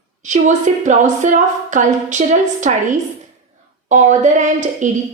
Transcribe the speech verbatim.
She was a professor of cultural studies, author and editor